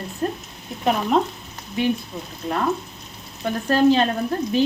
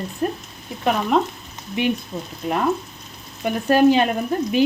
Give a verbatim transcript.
இப்போ நம்ம பீன்ஸ் போட்டுக்கலாம். இப்போ இந்த சேமியாவில் வந்து பீன்ஸ்